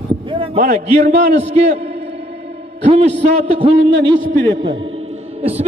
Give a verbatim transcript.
Mana Germanskiy kumush soatni qo'limdan ichib beryapman.